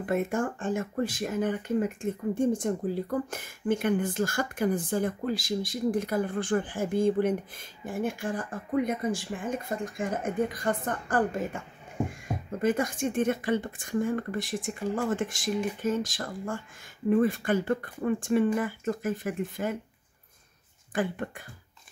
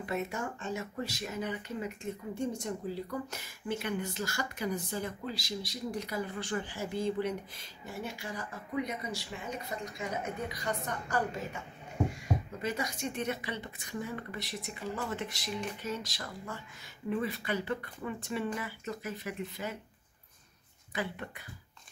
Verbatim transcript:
بيضاء على كل شيء. انا راه كما قلت لكم ديما تنقول لكم ملي كنهز الخط كنهز على كل شيء، ماشي ندير لك على الرجوع الحبيب ولا ندير يعني قراءه كلها كنجمع لك في هذه القراءه ديالك خاصه البيضاء. البيضاء اختي ديري قلبك تخمامك باش يتيك الله، وداك الشيء اللي كاين ان شاء الله نوي في قلبك، ونتمنى تلقيه في هذا الفال قلبك.